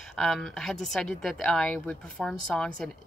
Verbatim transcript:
Um, I had decided that I would perform songs and